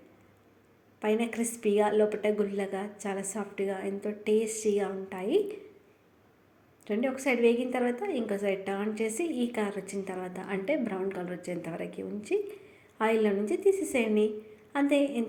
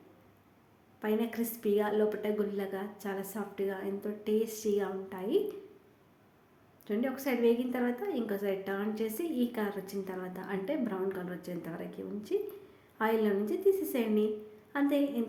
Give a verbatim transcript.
పైన క్రిస్పీగా లోపల గుల్లగా చాలా సాఫ్ట్గా ఎంతో టేస్టీగా ఉంటాయి. చూడండి, ఒక సైడ్ వేగిన తర్వాత ఇంకో సైడ్ టర్న్ చేసి ఈ కలర్ వచ్చిన తర్వాత అంటే బ్రౌన్ కలర్ వచ్చేంత వరకు ఉంచి ఆయిల్లో నుంచి తీసేసేయండి. అంతే.